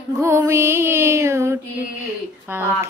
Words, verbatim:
ঘুমিয়ে উঠি পাখি